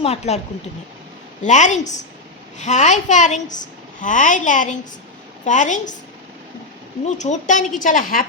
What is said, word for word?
మాట్లాడుకుంటుంది. లారింగ్స్, hi pharynx, hi లారింగ్స్. Pharynx, నువ్వు చూడటానికి చాలా హ్యాపీ